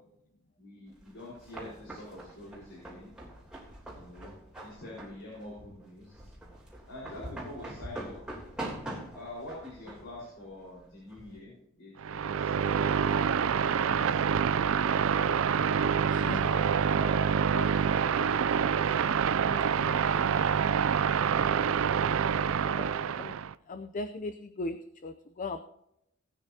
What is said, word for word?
we don't hear this sort of stories again. You know, instead, we hear more good news. And just before we sign up, uh, what is your plans for the new year? It I'm definitely going to church to go and